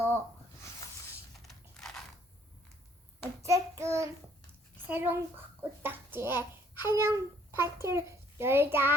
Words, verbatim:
어쨌든 새로운 코딱지에 환영 파티를 열자.